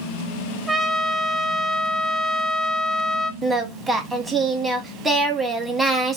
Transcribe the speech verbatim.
Mocha and Tino, they're really nice.